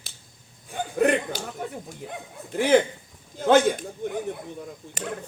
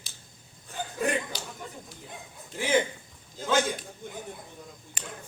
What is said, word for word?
Рика. Три. Двоє.